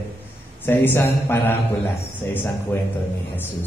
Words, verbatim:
sa isang parabola, sa isang kwento ni Jesus.